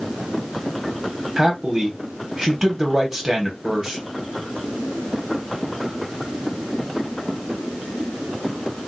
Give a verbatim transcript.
Happily, she took the right stand at first.